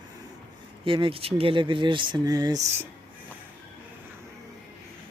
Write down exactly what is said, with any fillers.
Yemek için gelebilirsiniz.